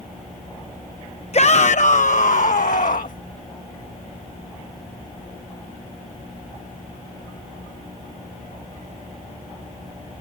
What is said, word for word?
Get off!